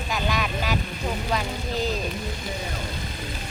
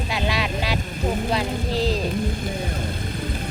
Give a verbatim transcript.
ตลาดนัดทุกวันที่